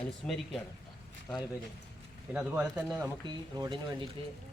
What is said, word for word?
അനുസ്മരിക്കുകയാണ് നാല് പേര്. പിന്നെ അതുപോലെ തന്നെ നമുക്ക് ഈ റോഡിന് വേണ്ടിയിട്ട്